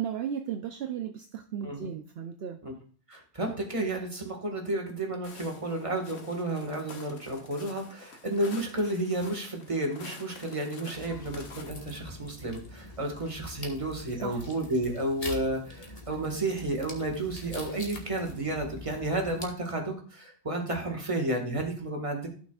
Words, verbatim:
نوعية البشر يلي بيستخدموا اهم، الدين، فهمت؟ اهم. فهمتك إيه، يعني تسمى قلنا ديما ديما كيما نقولوا نعاودوا نقولوها ونعاودوا نرجعوا نقولوها، إن المشكل هي مش في الدين، مش مشكل يعني مش عيب لمّا تكون أنت شخص مسلم، أو تكون شخص هندوسي أو صح، بوذي أو أو مسيحي أو مجوسي أو أيًا كانت ديانتك، يعني هذا معتقدك وأنت حر فيه يعني، هذيك ما ما عندك